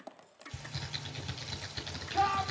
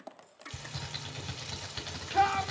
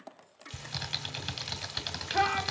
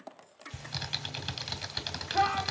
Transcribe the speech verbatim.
Come